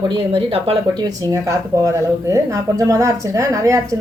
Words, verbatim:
பொடி இது மாதிரி டப்பாவில் கொட்டி வச்சிங்க காற்று போகாத அளவுக்கு. நான் கொஞ்சமாக தான் அரைச்சிருக்கேன், நிறையா அரைச்சி